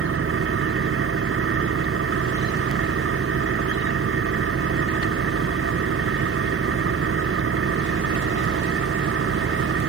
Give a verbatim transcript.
(no speech)